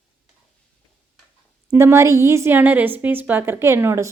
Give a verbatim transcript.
இந்த மாதிரி ஈஸியான ரெசிபீஸ் பார்க்குறக்கு என்னோட